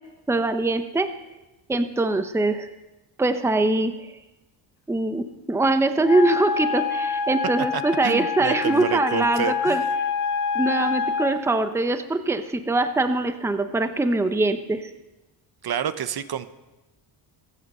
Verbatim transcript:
soy valiente, entonces pues ahí, o me estoy haciendo poquitos, entonces pues ahí estaremos hablando con, nuevamente con el favor de Dios, porque sí te va a estar molestando para que me orientes. Claro que sí, con